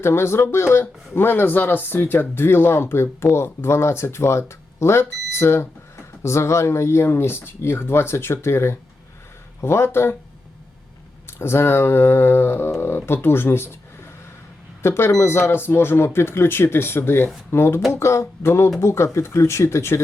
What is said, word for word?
Ми зробили. У мене зараз світять дві лампи по дванадцять ватт лед. Це загальна ємність їх двадцять чотири ватта. За потужність. Тепер ми зараз можемо підключити сюди ноутбука. До ноутбука підключити через